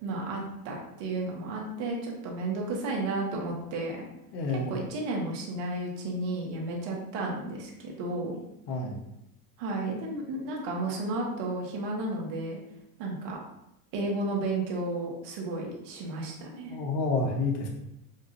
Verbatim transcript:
まああったっていうのもあって、ちょっとめんどくさいなと思って、結構ええ、いちねんもしないうちに辞めちゃったんですけど、はい。はい。でもなんかもうその後暇なので、なんか英語の勉強をすごいしましたね。ああ、いいですね。